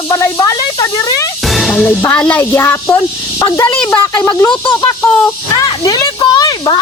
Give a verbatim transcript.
Balay-balay ta diri. Balay-balay gihapon. Pagdali ba kay magluto pa ko. Ah, dili ko oy.